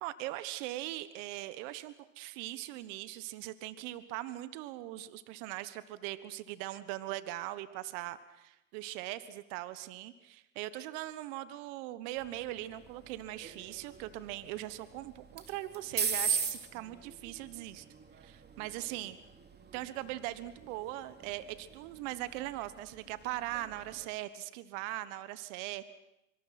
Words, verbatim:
Ó, eu achei, é, eu achei um pouco difícil o início, assim, você tem que upar muito os, os personagens para poder conseguir dar um dano legal e passar dos chefes e tal, assim. É, Eu tô jogando no modo meio a meio ali, não coloquei no mais difícil, que eu também, eu já sou com- um pouco contrário de você, eu já acho que se ficar muito difícil eu desisto. Mas assim, tem uma jogabilidade muito boa, é, é de turnos, mas é aquele negócio, né? Você tem que aparar na hora certa, esquivar na hora certa.